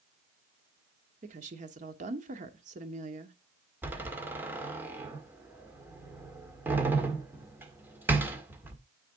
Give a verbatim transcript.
Because she has it all done for her, said Amelia.